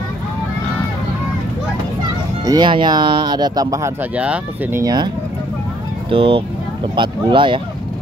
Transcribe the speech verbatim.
Ini hanya ada tambahan saja kesininya untuk tempat gula ya.